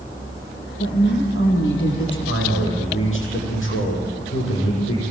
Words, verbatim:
It now only did the pilot reach the control to leave the